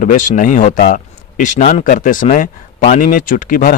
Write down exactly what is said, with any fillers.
प्रवेश नहीं होता। स्नान करते समय पानी में चुटकी भर